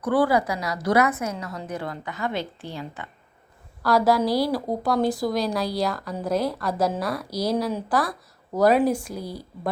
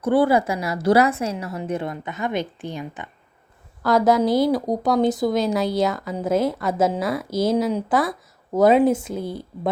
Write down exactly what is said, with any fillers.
ಕ್ರೂರತನ, ದುರಾಸೆಯನ್ನು ಹೊಂದಿರುವಂತಹ ವ್ಯಕ್ತಿ ಅಂತ. ಅದನ್ನೇನು ಉಪಮಿಸುವೆನಯ್ಯ ಅಂದರೆ ಅದನ್ನು ಏನಂತ ವರ್ಣಿಸಲಿ,